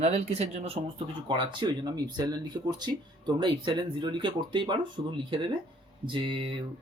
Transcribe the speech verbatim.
General কেসের জন্য সমস্ত কিছু করাচ্ছি, ওই জন্য আমি ইপসাইলন লিখে করছি। তোমরা ইপসাইলন জিরো লিখে করতেই পারো, শুধু লিখে দেবে যে